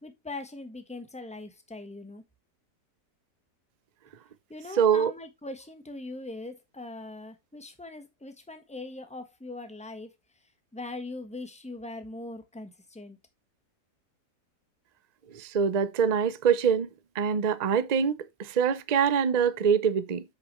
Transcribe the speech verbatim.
With passion, it becomes a lifestyle, you know. You know, now So, my question to you is, uh, which one is which one area of your life where you wish you were more consistent? so that's a nice question. And uh, I think self care and uh, creativity.